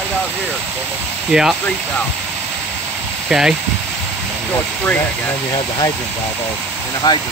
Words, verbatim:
Right out here. Yeah. Street valve. Okay. So it's free, I guess. And then you have the hydrant valve also. And the hydrant.